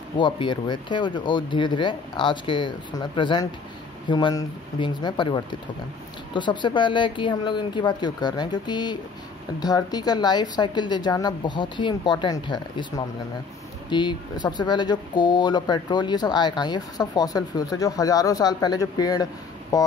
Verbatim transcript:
वो अपीयर हुए थे और जो धीरे धीरे आज के समय प्रेजेंट ह्यूमन बींग्स में परिवर्तित हो गए। तो सबसे पहले कि हम लोग इनकी बात क्यों कर रहे हैं, क्योंकि धरती का लाइफ साइकिल दे जाना बहुत ही इम्पॉर्टेंट है इस मामले में। कि सबसे पहले जो कोल और पेट्रोल ये सब आए कहाँ, ये सब फॉसिल फ्यूल्स है जो हज़ारों साल पहले जो पेड़